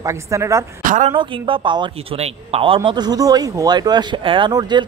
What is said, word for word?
পাকিস্তানের আর হারানো কিংবা পাওয়ার কিছু নেই, পাওয়ার মতো শুধু ওই হোয়াইট ওয়াশ এড়ানোর যে